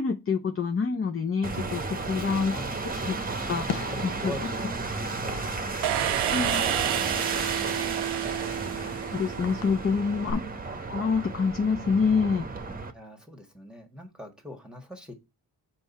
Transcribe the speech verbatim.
るっていうことがないのでね、ちょっと決断力が、ま、すごくうん。そうですね、そういう原因もあったかなって感じますね。いや、そうですよね。なんか今日話さし